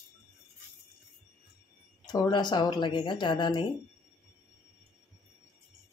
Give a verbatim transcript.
थोड़ा सा और लगेगा, ज़्यादा नहीं।